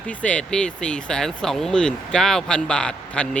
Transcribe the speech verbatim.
พิเศษพี่ สี่แสนสองหมื่นเก้าพัน บาทคันนี้